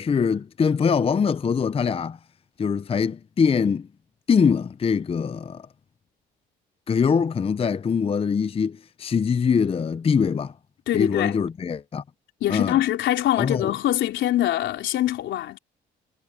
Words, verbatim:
是跟冯小刚的合作，他俩就是才奠定了这个葛优可能在中国的一些喜剧剧的地位吧，可以说对对对，就是这样。也是当嗯，时开创了这个然后贺岁片的先筹吧。